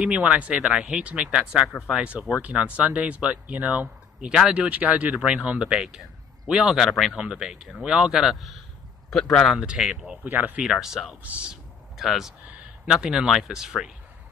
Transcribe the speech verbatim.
Believe me when I say that I hate to make that sacrifice of working on Sundays, but you know, you gotta do what you gotta do to bring home the bacon. We all gotta bring home the bacon. We all gotta put bread on the table. We gotta feed ourselves. Because nothing in life is free.